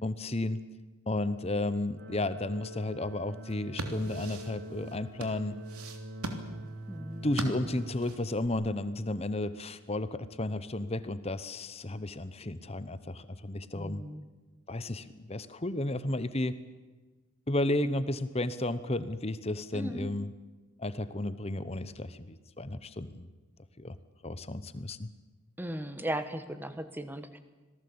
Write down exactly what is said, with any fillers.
umziehen. Und, ähm, ja, dann musst du halt aber auch die Stunde, anderthalb, äh, einplanen. Mhm. Duschen, umziehen, zurück, was auch immer und dann am sind am Ende, boah, locker zweieinhalb Stunden weg und das habe ich an vielen Tagen einfach einfach nicht. Darum Mhm. weiß ich, wäre es cool, wenn wir einfach mal irgendwie überlegen und 'n bisschen brainstormen könnten, wie ich das denn Mhm. im Alltag unterbringe, ohne jetzt gleich irgendwie zweieinhalb Stunden dafür raushauen zu müssen. Mhm. Ja, kann ich gut nachvollziehen und